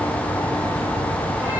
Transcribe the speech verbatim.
(no speech)